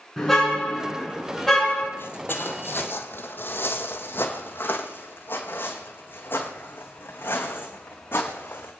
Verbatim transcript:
(no speech)